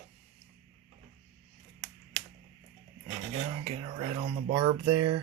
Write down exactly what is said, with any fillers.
There we go, getting a red on the barb there.